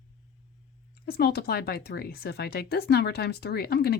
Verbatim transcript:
is multiplied by three. So if I take this number times three, I'm going to